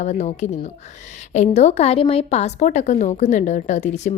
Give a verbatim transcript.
അവൻ നോക്കി നിന്നു. എന്തോ കാര്യമായി പാസ്പോർട്ടൊക്കെ നോക്കുന്നുണ്ട് കേട്ടോ തിരിച്ചു